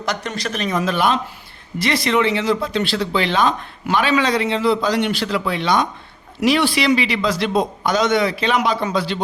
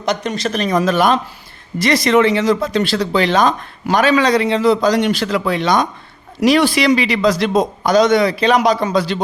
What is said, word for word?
பத்து நிமிஷத்தில் நீங்கள் வந்துடலாம். ஜிஎஸ்டி ரோடு இங்கேருந்து ஒரு பத்து நிமிஷத்துக்கு போயிடலாம். மறைமலகர் இங்கேருந்து ஒரு பதினஞ்சு நிமிஷத்தில் போயிடலாம். நியூ சிஎம்பிடி பஸ் டிப்போ, அதாவது கேளாம்பாக்கம் பஸ் டிப்போ